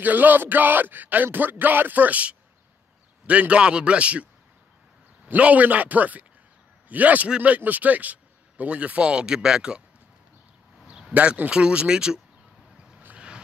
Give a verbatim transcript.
You love God and put God first, then God will bless you. No, we're not perfect. Yes, we make mistakes, but when you fall, get back up. That includes me too.